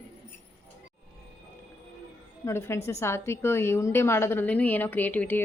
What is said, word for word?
ನೋಡಿ ಫ್ರೆಂಡ್ಸ್, ಸಾತ್ವಿಕ್ ಈ ಉಂಡೆ ಮಾಡೋದ್ರಲ್ಲೂ ಏನೋ ಕ್ರಿಯೇಟಿವಿಟಿ